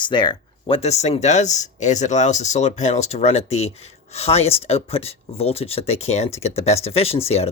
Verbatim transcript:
there. What this thing does is it allows the solar panels to run at the highest output voltage that they can to get the best efficiency out of it.